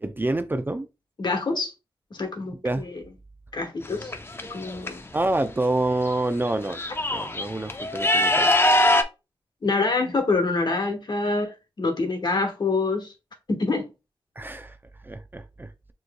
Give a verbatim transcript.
¿Que tiene, perdón? Gajos, o sea, como Ya. que cajitos, como... Ah, to... no, no, no, no es una fruta que tiene caja. Naranja, pero no naranja, no tiene gajos.